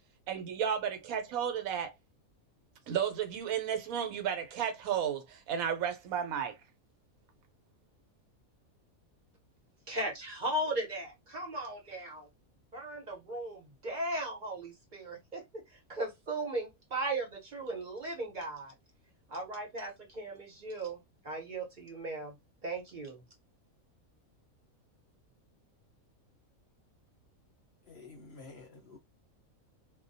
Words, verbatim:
And y'all better catch hold of that. Those of you in this room, you better catch hold. And I rest my mic. Catch hold of that. Come on now. Burn the room down, Holy Spirit. Consuming fire of the true and living God. All right, Pastor Kim, it's you. I yield to you, ma'am. Thank you. Amen.